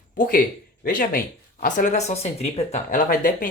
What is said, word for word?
Por quê? Veja bem, a aceleração centrípeta ela vai depender